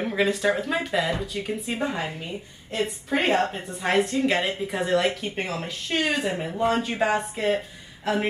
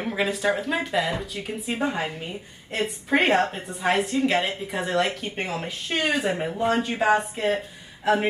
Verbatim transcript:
We're gonna start with my bed, which you can see behind me. It's pretty up, it's as high as you can get it because I like keeping all my shoes and my laundry basket underneath